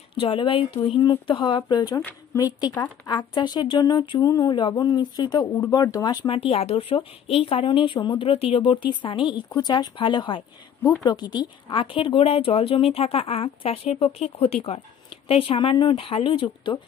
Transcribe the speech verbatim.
জলবায়ু তুহিনমুক্ত হওয়া প্রয়োজন। মৃত্তিকা আখ চাষের জন্য চুন ও লবণ মিশ্রিত উর্বর দোআঁশ মাটি আদর্শ। এই কারণে সমুদ্র তীরবর্তী স্থানে ইক্ষু চাষ ভালো হয়। ভূপ্রকৃতি আখের গোড়ায় জল জমে থাকা আখ চাষের পক্ষে ক্ষতিকর, তাই সামান্য ঢালুযুক্ত